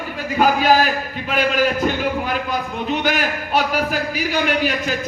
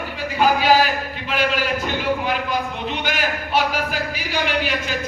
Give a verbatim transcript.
दिखा दिया है कि बड़े बड़े अच्छे लोग हमारे पास मौजूद हैं और दर्शक दीर्घा में भी अच्छे अच्छे